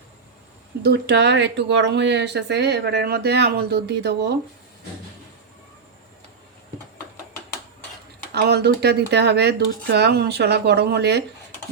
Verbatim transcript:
দুধটা একটু গরম হয়ে এসেছে, এবার এর মধ্যে আমল দুধ দিয়ে দেবো। আমল দুধটা দিতে হবে, দুধটা মশলা গরম হলে